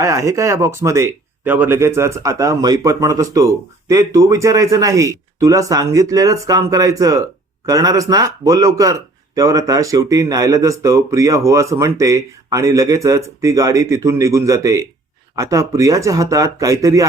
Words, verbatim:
काय आहे का या बॉक्समध्ये? त्यावर लगेचच आता मैपत म्हणत असतो, ते तू विचारायचं नाही, तुला सांगितलेलंच काम करायचं. करणारच ना? बोल लवकर. त्यावर आता शेवटी नाईलाज असतो, प्रिया हो असं म्हणते आणि लगेचच ती गाडी तिथून निघून जाते. आता प्रियाच्या हातात काहीतरी